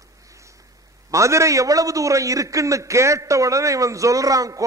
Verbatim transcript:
மதுரை எவ்வளவு தூரம் இருக்குன்னு கேட்ட உடனே இவன் சொல்றான்,